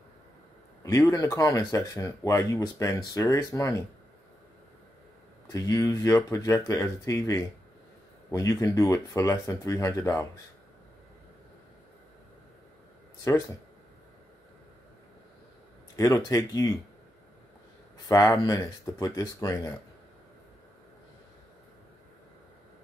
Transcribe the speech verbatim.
Leave it in the comment section why you would spend serious money to use your projector as a T V when you can do it for less than three hundred dollars. Seriously. It'll take you five minutes to put this screen up.